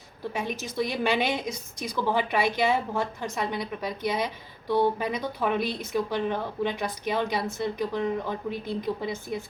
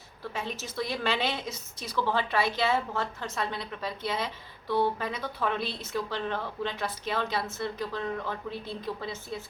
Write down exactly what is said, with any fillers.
तो पहली चीज़ तो ये, मैंने इस चीज़ को बहुत ट्राई किया है, बहुत हर साल मैंने प्रिपेयर किया है, तो मैंने तो थॉरली इसके ऊपर पूरा ट्रस्ट किया और ज्ञान सर के ऊपर और पूरी टीम के ऊपर, एस सी एस